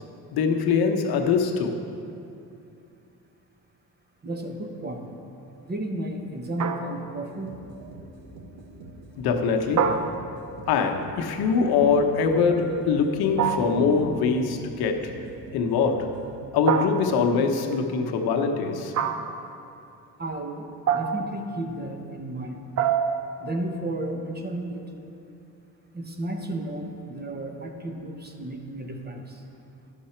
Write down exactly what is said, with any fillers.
They influence others too. That's a good point. Reading my exam can be powerful. Definitely. And if you are ever looking for more ways to get involved, our group is always looking for volunteers. I'll definitely keep that in mind. Then for mentioning it, it's nice to know there are active groups making a difference.